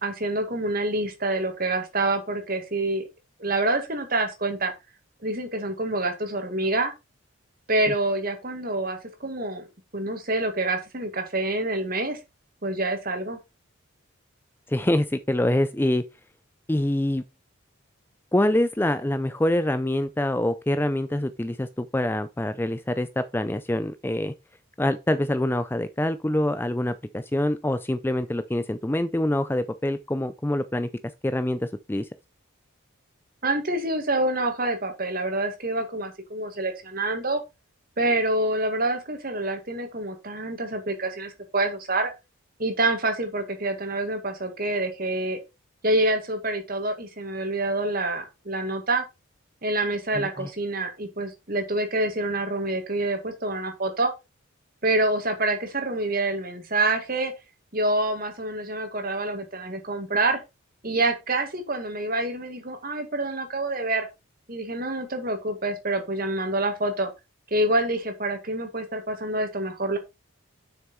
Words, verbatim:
haciendo como una lista de lo que gastaba, porque sí, la verdad es que no te das cuenta. Dicen que son como gastos hormiga, pero ya cuando haces como, pues no sé, lo que gastas en café en el mes, pues ya es algo. Sí, sí que lo es. Y y, ¿cuál es la la mejor herramienta o qué herramientas utilizas tú para para realizar esta planeación? Eh, al tal vez alguna hoja de cálculo, alguna aplicación o simplemente lo tienes en tu mente, una hoja de papel, ¿cómo cómo lo planificas? ¿Qué herramientas utilizas? Antes sí usaba una hoja de papel, la verdad es que iba como así como seleccionando, pero la verdad es que el celular tiene como tantas aplicaciones que puedes usar y tan fácil, porque fíjate, una vez me pasó que dejé, ya llegué al súper y todo, y se me había olvidado la, la nota en la mesa de la Okey. cocina y pues le tuve que decir a una roomie de que, oye, ¿le puedes tomar una foto? Pero, o sea, para que esa roomie viera el mensaje, yo más o menos ya me acordaba lo que tenía que comprar, y ya casi cuando me iba a ir me dijo: "Ay, perdón, lo acabo de ver". Y dije: "No, no te preocupes", pero pues ya me mandó la foto, que igual dije: "¿Para qué me puede estar pasando esto? Mejor lo".